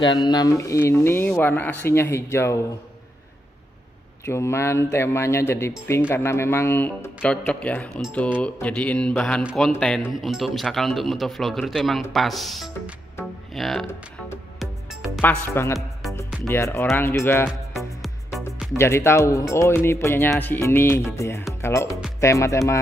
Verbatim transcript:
Dan enam ini warna aslinya hijau, cuman temanya jadi pink karena memang cocok ya untuk jadiin bahan konten. Untuk misalkan untuk motovlogger itu emang pas ya, pas banget biar orang juga jadi tahu oh ini punyanya si ini gitu ya. Kalau tema-tema